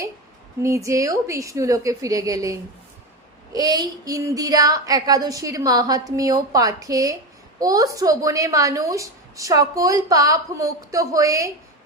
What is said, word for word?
নিজেও বিষ্ণুলোকে ফিরে গেলেন। এই ইন্দিরা একাদশীর মাহাত্ম্য পাঠে ও শ্রবণে মানুষ সকল পাপ মুক্ত হয়ে